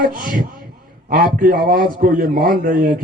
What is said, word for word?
आपकी आवाज को ये मान रहे हैं कि